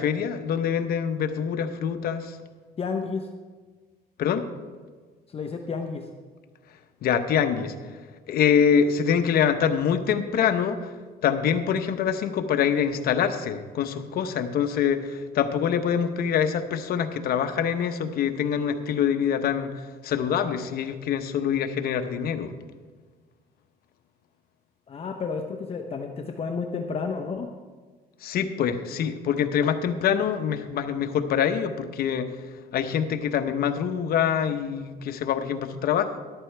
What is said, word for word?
feria donde venden verduras, frutas? Tianguis. ¿Perdón? Se le dice tianguis. Ya, tianguis. Eh, se tienen que levantar muy temprano, también por ejemplo a las cinco, para ir a instalarse con sus cosas. Entonces tampoco le podemos pedir a esas personas que trabajan en eso que tengan un estilo de vida tan saludable si ellos quieren solo ir a generar dinero. Ah, pero es porque se, también se ponen muy temprano, ¿no? Sí, pues, sí, porque entre más temprano, más mejor para ellos, porque hay gente que también madruga y que se va, por ejemplo, a su trabajo.